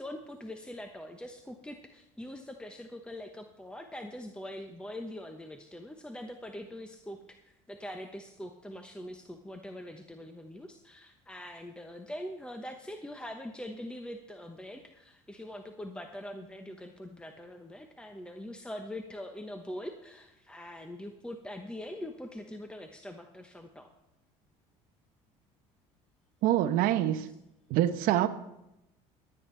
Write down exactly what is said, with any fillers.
don't put whistle at all. Just cook it, use the pressure cooker like a pot and just boil, boil the, all the vegetables so that the potato is cooked, the carrot is cooked, the mushroom is cooked, whatever vegetable you have used. And uh, then uh, that's it. You have it generally with uh, bread. If you want to put butter on bread, you can put butter on bread, and uh, you serve it uh, in a bowl, and you put at the end, you put little bit of extra butter from top. Oh, nice. That's up.